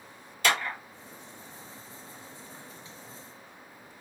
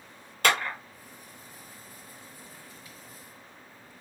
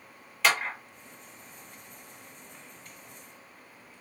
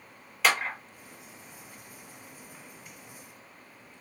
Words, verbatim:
(no speech)